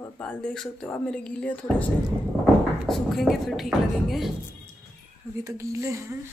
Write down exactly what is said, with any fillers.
और बाल देख सकते हो आप मेरे गीले हैं, थोड़े से सूखेंगे फिर ठीक लगेंगे, अभी तो गीले हैं।